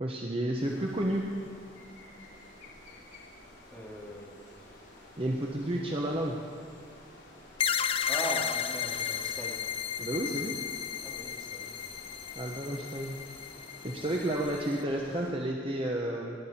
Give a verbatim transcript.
Rocher, c'est le plus connu. Euh... Il y a une photo de lui qui tire la langue. Ah, bah oui, c'est lui. Albert Einstein. Et tu savais que la relativité restreinte, elle était... Euh...